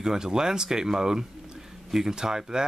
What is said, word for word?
Go into landscape mode, you can type that.